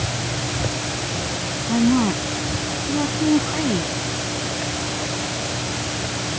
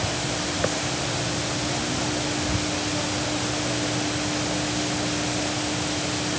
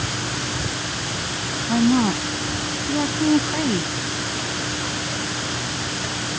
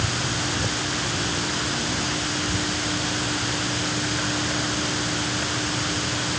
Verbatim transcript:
Why not? You're feeling free.